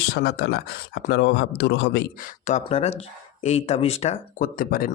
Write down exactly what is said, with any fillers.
ইনশাআল্লাহ তাআলা আপনার অভাব দূর হবেই। তো আপনারা এই তাবিজটা করতে পারেন।